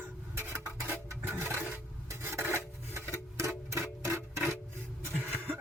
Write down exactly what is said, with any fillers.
(no speech)